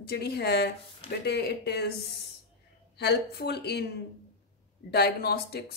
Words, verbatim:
जिहड़ी है बेटे it is helpful in diagnostics